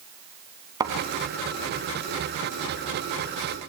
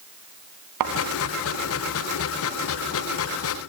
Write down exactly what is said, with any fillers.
(no speech)